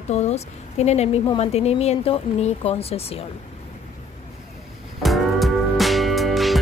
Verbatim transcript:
todos tienen el mismo mantenimiento ni concesión.